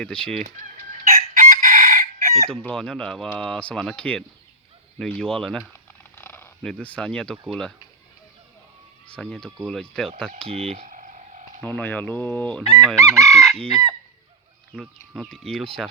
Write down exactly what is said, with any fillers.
แต่ชีอีตุ่มปลอนนั่นแหละว่าสวรรค์เขตหนึ่งยัวเลยนะหนึ่งตัวสายเนี่ยตัวกูเลยสายเนี่ยตัวกูเลยเต่าตะกี้น้องน้อยลูกน้องน้อยน้องตีอีลูกน้องตีอีลูกชา